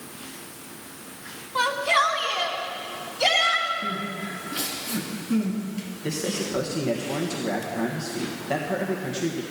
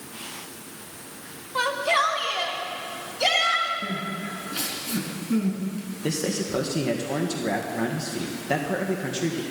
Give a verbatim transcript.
I'll kill you! Get up! This, I suppose, he had torn to wrap around his feet. That part of the country